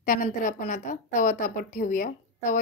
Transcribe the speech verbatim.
त्यानंतर आपण आता तवा तापत ठेवूया. तवा